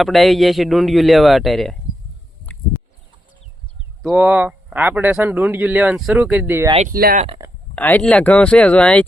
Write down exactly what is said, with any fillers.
આપણે આવી જાય છે ડુંડિયું લેવા અત્યારે. તો આપણે છે ને ડુંડિયું લેવાનું શરૂ કરી દઈએ. આટલા આટલા ઘઉં છે જો અહીં